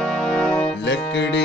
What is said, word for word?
लकड़ी